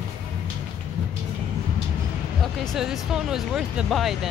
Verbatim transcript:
Okay, so this phone was worth the buy then.